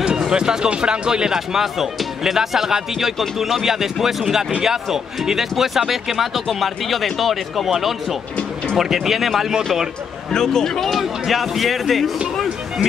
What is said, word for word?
Tú estás con Franco y le das mazo, le das al gatillo y con tu novia después un gatillazo. Y después sabes que mato con martillo de Thor, es como Alonso, porque tiene mal motor. Loco, ya pierdes.